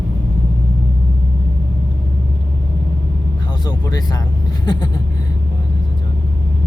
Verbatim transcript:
เขาส่งผู้โดยสาร